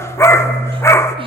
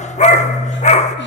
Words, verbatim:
(no speech)